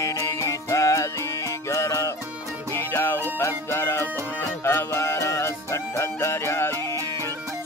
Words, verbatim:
(no speech)